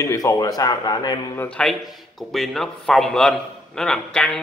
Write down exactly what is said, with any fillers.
Pin bị phù là sao? Là anh em thấy cục pin nó phồng lên, nó làm căng